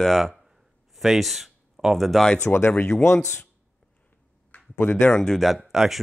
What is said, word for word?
the face of the die to whatever you want. Put it there and do that. Actually,